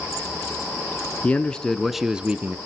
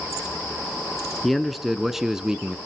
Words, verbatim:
He understood what she was weeping